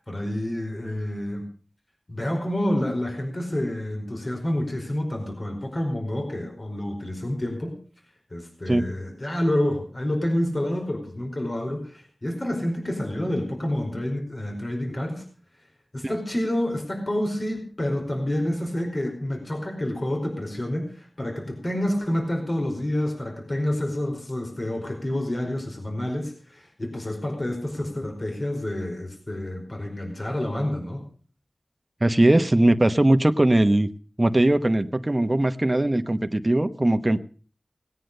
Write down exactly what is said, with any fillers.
Por ahí eh, veo cómo la, la gente se entusiasma muchísimo tanto con el Pokémon Go, que o lo utilicé un tiempo. Sí, Este, ya luego, ahí lo tengo instalado, pero pues nunca lo abro. Y esta reciente que salió del Pokémon Trading, eh, Trading Cards, sí, está chido, está cozy, pero también es así que me choca que el juego te presione para que te tengas que meter todos los días, para que tengas esos este, objetivos diarios y semanales. Y pues es parte de estas estrategias de, este, para enganchar a la banda, ¿no? así es. Me pasó mucho con el, como te digo, con el Pokémon Go, más que nada en el competitivo, como que